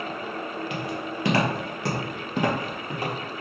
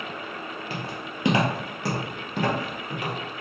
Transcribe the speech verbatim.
(no speech)